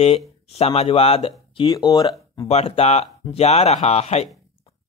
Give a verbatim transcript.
समाजवाद की ओर बढ़ता जा रहा है।